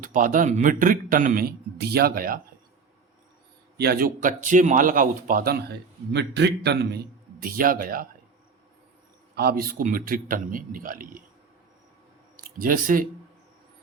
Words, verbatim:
उत्पादन metric ton में दिया गया है, या जो कच्चे माल का उत्पादन है मीट्रिक टन में दिया गया है। आप इसको मीट्रिक टन में निकालिए। जैसे